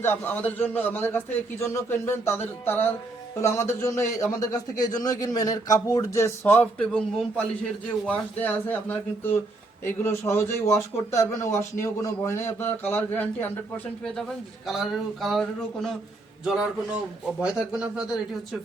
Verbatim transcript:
আমাদের জন্য আমাদের কাছ থেকে কি জন্য কিনবেন, তাদের তারা হলো আমাদের জন্য আমাদের কাছ থেকে এই জন্যই কিনবেন, এর কাপড় যে সফট এবং মোম পালিশের যে ওয়াশ দেওয়া আছে, আপনারা কিন্তু এগুলো সহজেই ওয়াশ করতে পারবেন, ওয়াশ নিয়েও কোনো ভয় নেই। আপনারা কালার গ্যারান্টি হান্ড্রেড পার্সেন্ট পেয়ে যাবেন, কালারেরও কালারেরও কোনো জ্বলার কোনো ভয় থাকবে না আপনাদের। এটি হচ্ছে